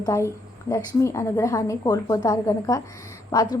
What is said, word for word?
అవుతాయి. లక్ష్మి అనుగ్రహాన్ని కోల్పోతారు కనుక మాతృ